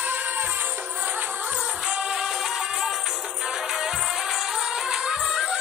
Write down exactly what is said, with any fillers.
(no speech)